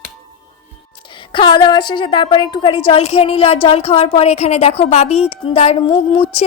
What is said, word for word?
খাওয়া দাওয়া শেষে তারপর একটুখানি জল খেয়ে নিল। আর জল খাওয়ার পর এখানে দেখো বাবি তার মুখ মুছছে